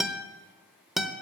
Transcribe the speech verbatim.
(no speech)